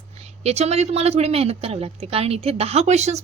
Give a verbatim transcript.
याच्यामध्ये तुम्हाला थोडी मेहनत करावी लागते, कारण इथे दहा क्वेश्चन्स